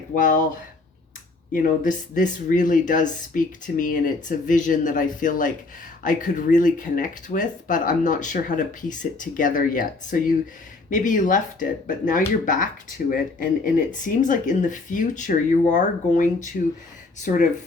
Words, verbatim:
well, you know, this this really does speak to me, and it's a vision that I feel like I could really connect with, but I'm not sure how to piece it together yet. So you maybe you left it, but now you're back to it, and and it seems like in the future you are going to sort of